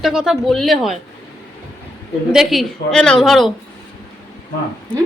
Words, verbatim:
একটা কথা বললে হয়। দেখি এ নাও ধরো।